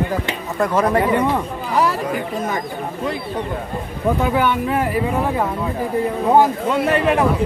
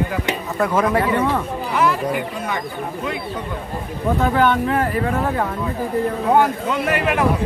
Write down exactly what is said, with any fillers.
আপনার ঘরে নাকি কথা আনবে এবারে লাগে আনবে